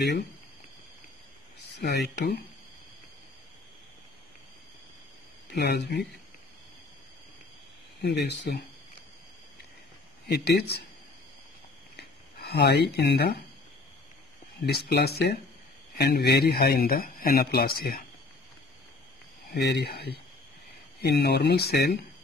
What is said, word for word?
cytoplasmic ratio. It is high in the dysplasia and very high in the anaplasia. Very high. In normal cell,